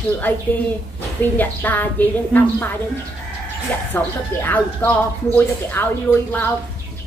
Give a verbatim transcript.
คือไอ้ที่ปีเนี่ยตาจีเรื่องดำมาเนี่ยอยากสองตะเกียเอาก็มวยตะเกียเอาลุยมา